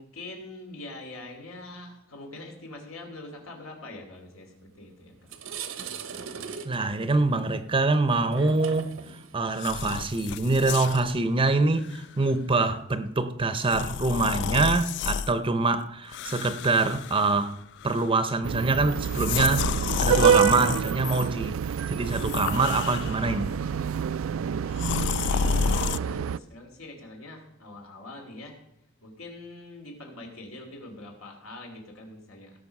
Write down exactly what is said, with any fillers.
Mungkin biayanya kemungkinan estimasinya menurut kakak berapa ya kalau misalnya seperti itu ya kak? Nah ini kan Bang Reka kan mau uh, renovasi. Ini renovasinya ini ngubah bentuk dasar rumahnya atau cuma sekedar uh, perluasan, misalnya kan sebelumnya ada dua kamar, misalnya mau di jadi satu kamar apa gimana ini? Sekarang sih rencananya awal-awal nih ya, mungkin diperbaiki aja mungkin beberapa hal gitu kan, misalnya